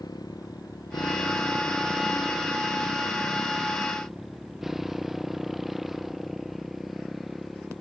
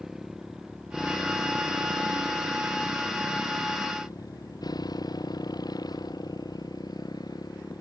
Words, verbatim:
(no speech)